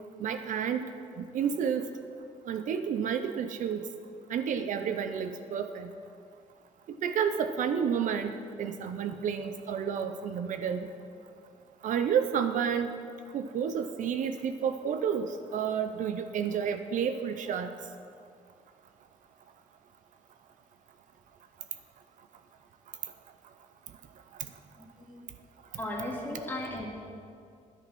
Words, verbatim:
My aunt insists on taking multiple shoots until everyone looks perfect. It becomes a funny moment when someone blinks or laughs in the middle. Are you someone who poses seriously for photos or do you enjoy playful shots? Honestly, I